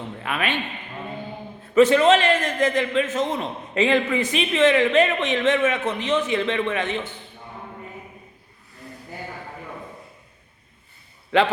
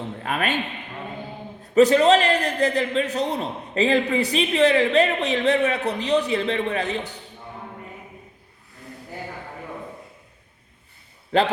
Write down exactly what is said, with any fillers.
Amén. Amén. Pero se lo voy a leer desde, desde el verso uno. En el principio era el verbo y el verbo era con Dios y el verbo era Dios.